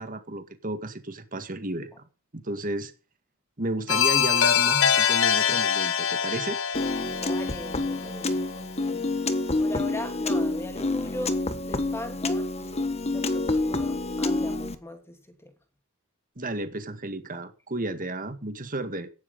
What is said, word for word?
por lo que tocas y tus espacios libres, ¿no? Entonces, me gustaría ya hablar más de este tema en otro momento, ¿te parece? Vale. Por ahora, nada, vean el libro de Fanta. La próxima hablamos más de este tema. Dale, pues, Angélica, cuídate, ¿ah? ¿eh? Mucha suerte.